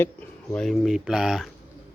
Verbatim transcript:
ไว้มีปลา